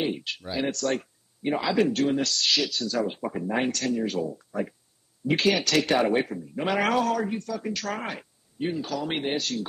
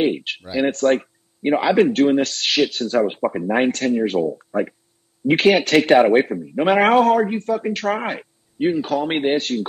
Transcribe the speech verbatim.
age. Right. And it's like, you know, I've been doing this shit since I was fucking nine, ten years old. Like, you can't take that away from me. No matter how hard you fucking try. You can call me this. You can